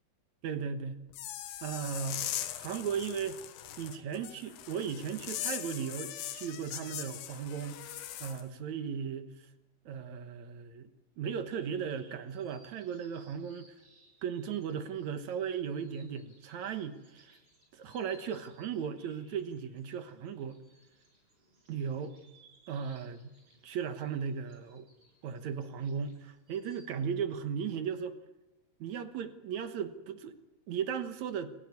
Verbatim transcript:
对对对，呃，韩国因为以前去，我以前去泰国旅游去过他们的皇宫，啊、所以呃没有特别的感受吧。泰国那个皇宫跟中国的风格稍微有一点点差异。后来去韩国，就是最近几年去韩国旅游，呃，去了他们那个我这个皇宫，哎，这个感觉就很明显，就是说你要不你要是不注，你当时说的